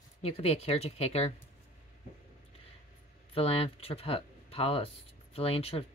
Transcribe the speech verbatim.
You could be a caretaker, philanthropist, philanthropist,